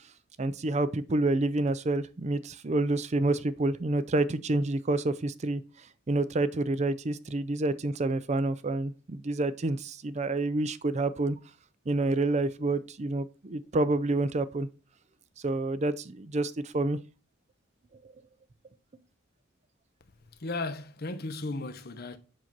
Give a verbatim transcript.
and see how people were living as well. Meet all those famous people. You know, try to change the course of history. You know, try to rewrite history. These are things I'm a fan of, and these are things you know I wish could happen. You know, in real life, but you know, it probably won't happen. So that's just it for me. Yeah, thank you so much for that.